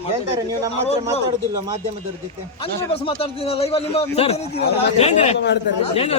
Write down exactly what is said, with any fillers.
ಜಯಂತರೇ ನೀವು ನಮ್ಮ ಹತ್ರ ಮಾತಾಡುದಿಲ್ಲ ಮಾಧ್ಯಮದವ್ರ ಜೊತೆ? ಹಂಡ್ರೆಡ್ ಪರ್ಸೆಂಟ್ ಮಾತಾಡ್ತೀನಲ್ಲ, ಇವಾಗ ನಿಮ್ಮ